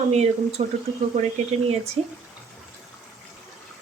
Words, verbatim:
আমি এরকম ছোট টুকরো করে কেটে নিয়েছি।